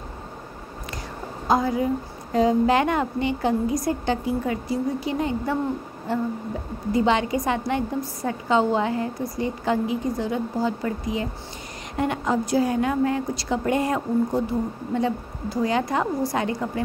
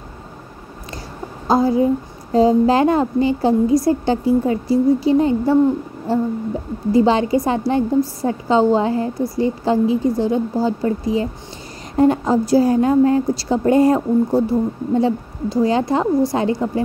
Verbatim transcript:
और मैं ना अपने कंघी से टकिंग करती हूँ क्योंकि ना एकदम दीवार के साथ ना एकदम सटका हुआ है, तो इसलिए कंघी की ज़रूरत बहुत पड़ती है है ना। अब जो है ना मैं कुछ कपड़े हैं उनको धो मतलब धोया था, वो सारे कपड़े